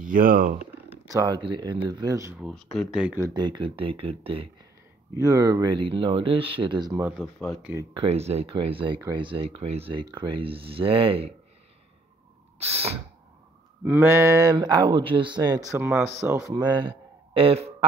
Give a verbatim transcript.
Yo, targeted individuals. Good day, good day, good day, good day. You already know this shit is motherfucking crazy, crazy, crazy, crazy, crazy. Man, I was just saying to myself, man, if